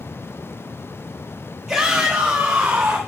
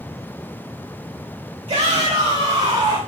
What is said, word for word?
Get him!